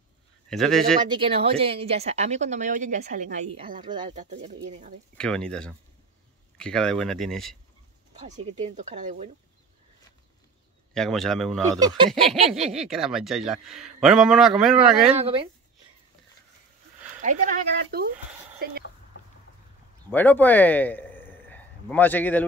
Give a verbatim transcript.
Entonces, sí, de que nos oyen, eh, ya, a mí cuando me oyen ya salen ahí, a la rueda del tractor, ya me vienen a ver. Qué bonitas son. Qué cara de buena tiene ese. Pues sí que tienen dos caras de bueno. Ya como se lamen uno a otro. Queda mancháis la... Bueno, vámonos a comer, Raquel. Vamos a comer. Ahí te vas a quedar tú, señor. Bueno, pues vamos a seguir de